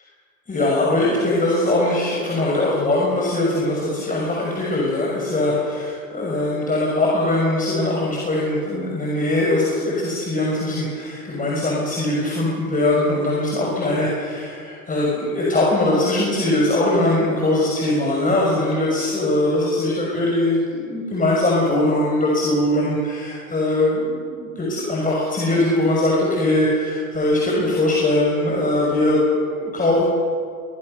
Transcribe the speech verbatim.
Ja, aber ich denke, das ist auch nicht von heute auf morgen passiert, sondern dass das sich einfach entwickelt, ja. Ist ja äh, deine Partnerin muss ja dann auch entsprechend in der Nähe erst existieren, es müssen gemeinsame Ziele gefunden werden und dann müssen auch kleine äh, Etappen oder Zwischenziele ist auch immer ein großes Thema, ne? Also, wenn du jetzt, äh, was weiß ich, da gehört die gemeinsame Wohnung dazu, dann, äh, gibt's einfach Ziele, wo man sagt: „Okay, äh, ich könnte mir vorstellen, äh, wir kaufen“